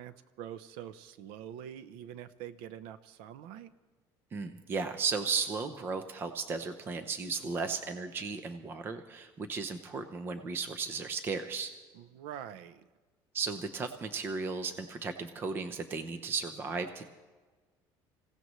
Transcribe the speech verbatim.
Plants grow so slowly even if they get enough sunlight? Mm, yeah, so slow growth helps desert plants use less energy and water, which is important when resources are scarce. Right. So the tough materials and protective coatings that they need to survive